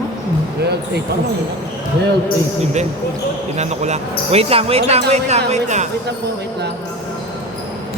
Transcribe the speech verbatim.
Hindi. Tinanong ko lang. Wait lang, wait lang, wait lang, wait lang. Wait lang po, wait lang.